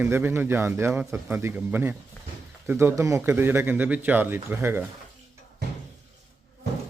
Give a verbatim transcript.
ਕਹਿੰਦੇ ਵੀ ਇਹਨੂੰ ਜਾਣਦਿਆ ਵਾ ਸੱਤਾਂ ਦੀ ਗੱਭਣ ਆ ਤੇ ਦੁੱਧ ਮੌਕੇ ਤੇ ਜਿਹੜਾ ਕਹਿੰਦੇ ਵੀ ਚਾਰ ਲੀਟਰ ਹੈਗਾ।